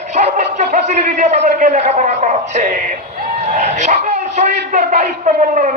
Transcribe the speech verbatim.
সর্বোচ্চ ফ্যাসিলিটি দিয়ে তাদেরকে লেখাপড়া করাচ্ছে। সকল শহীদদের দায়িত্ব মোল্লারা